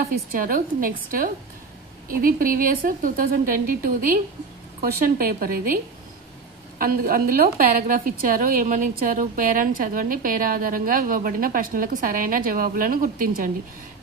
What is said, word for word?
ఇచ్చారు. నెక్స్ట్ ఇది previous two thousand twenty టూది question paper. ఇది అందు అందులో పారాగ్రాఫ్ ఇచ్చారు. ఏమని ఇచ్చారు? పేరాని చదవండి, పేరా ఆధారంగా ఇవ్వబడిన ప్రశ్నలకు సరైన జవాబులను గుర్తించండి.